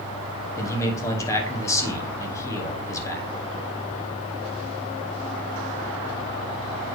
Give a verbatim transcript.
then he may plunge back into the sea and heal his back.